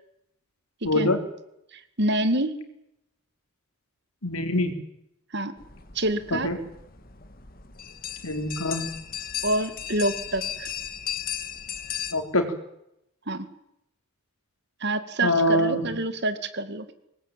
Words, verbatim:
ठीक है। बोलो। नैनी। नैनी। हाँ। चिल्का। ओके। चिल्का। और लोकटक। लोकटक। हाँ। हाथ सर्च कर लो, कर लो, सर्च कर लो।